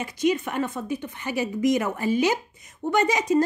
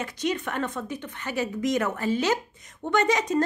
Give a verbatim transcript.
كتير، فانا فضيته في حاجه كبيره وقلبت وبدات ان